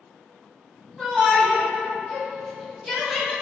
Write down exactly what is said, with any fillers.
(no speech)